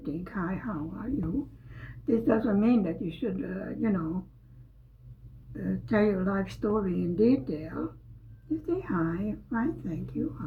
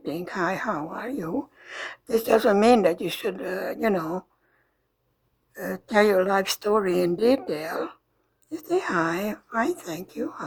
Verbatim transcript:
saying, hi, how are you? This doesn't mean that you should, uh, you know, uh, tell your life story in detail. You say, hi, fine, thank you.